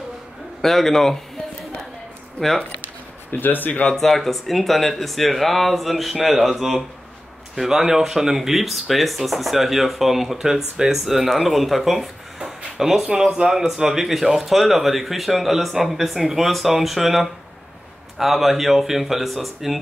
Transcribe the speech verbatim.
Ja, genau. Ja, wie Jessie gerade sagt, das Internet ist hier rasend schnell. Also, wir waren ja auch schon im Glebe Space, das ist ja hier vom Hotel Space eine andere Unterkunft. Da muss man auch sagen, das war wirklich auch toll, da war die Küche und alles noch ein bisschen größer und schöner. Aber hier auf jeden Fall ist das Internet